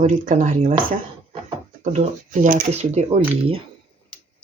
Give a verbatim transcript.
Сковорідка нагрілася. Буду ляти сюди олії.